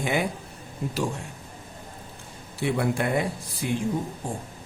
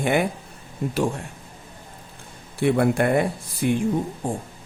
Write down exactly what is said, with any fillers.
है दो है, तो ये बनता है सी यू ओ।